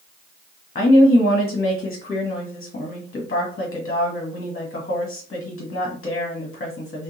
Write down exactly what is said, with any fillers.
I knew he wanted to make his queer noises for me, to bark like a dog or whinny like a horse, but he did not dare in the presence of